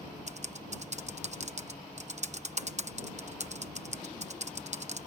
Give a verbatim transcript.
(no speech)